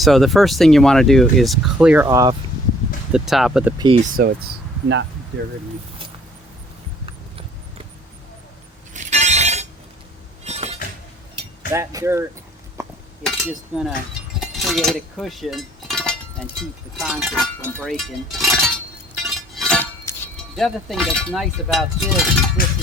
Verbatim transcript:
So the first thing you want to do is clear off the top of the piece so it's not dirty. That dirt is just going to create a cushion and keep the concrete from breaking. The other thing that's nice about this is this